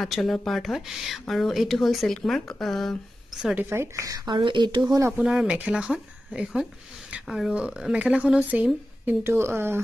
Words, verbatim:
আঁচলৰ part হয় আৰু এইটো হল সিল্ক মাৰ্ক সাৰ্টিফাইড আৰু এইটো হল আপোনাৰ মেখেলাখন এখন আৰু মেখেলাখনো সেম কিন্তু